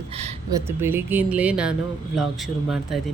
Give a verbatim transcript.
ಇವತ್ತು ಬೆಳಿಗ್ಗೆಯಿಂದಲೇ ನಾನು ವ್ಲಾಗ್ ಶುರು ಮಾಡ್ತಾಯಿದ್ದೀನಿ.